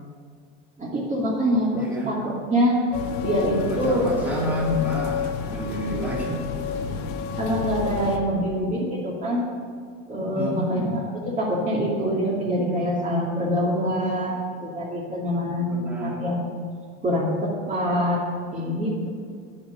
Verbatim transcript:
Nah itu makanya aku ya kan? Takutnya dia itu tuh pacaran, nah, lagi. Karena nggak ada yang membimbing gitu kan, uh, hmm. makanya aku tuh takutnya itu dia menjadi kayak salah pergaulan, menjadi kenyamanan yang kurang tepat, kayak gitu.